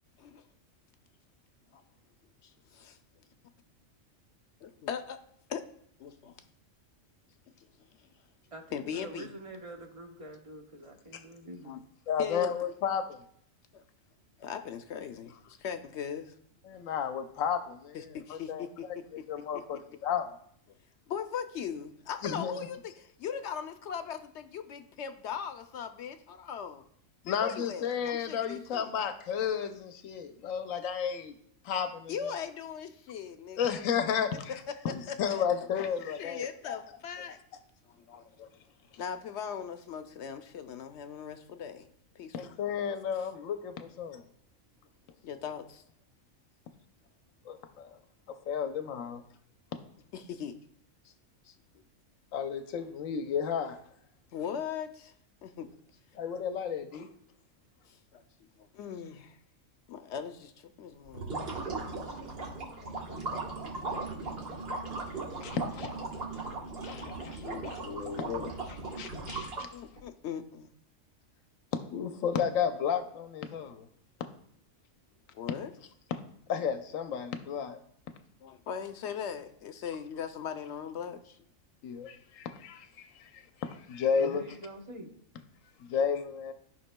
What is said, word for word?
And B and B. Originator of the group gotta do it because I can't do it. Yeah, that was popping. Popping is crazy. It's cracking, cuz. Nah, what's popping, man? Boy, fuck you. I don't know who you think. You done got on this clubhouse and think you big pimp dog or something, bitch. Hold on. No, I'm just saying, though, you talking about cuz and shit, bro. Like, I ain't popping. You shit. Ain't doing shit, nigga. Like, cuz, like, shit, the fuck? Nah, Pip, I don't want to smoke today. I'm chilling. I'm having a restful day. Peaceful. I'm saying, uh, I'm looking for something. Your thoughts? I found them out. All it took for me to get high. What? Hey, what that light at, D? Mm. My allergies tripping this morning. Who the fuck I got blocked on this hoe? What? I got somebody blocked. Why didn't you say that? It said you got somebody in the room blocked? Yeah. Jalen. Jalen,